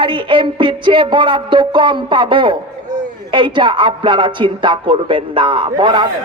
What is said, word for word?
এমপির চেয়ে বরাদ্দ কম পাবো এইটা আপনারা চিন্তা করবেন না। বরাদ্দ